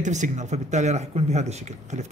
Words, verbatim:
سيجنال، فبالتالي راح يكون بهذا الشكل.